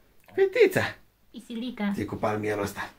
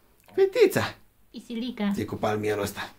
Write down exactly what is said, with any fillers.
Piti sä? Isi liikaa. Tiku palmiolosta.